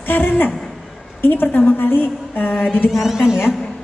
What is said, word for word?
Karena ini pertama kali uh, didengarkan ya